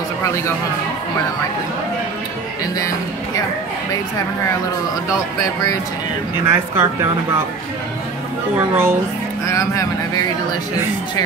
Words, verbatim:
I'll probably go home more than likely. And then, yeah, Babe's having her a little adult beverage. And, and I scarfed down about four rolls. And I'm having a very delicious cherry